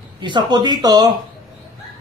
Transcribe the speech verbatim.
Isa po dito,